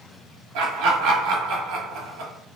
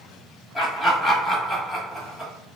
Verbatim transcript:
(no speech)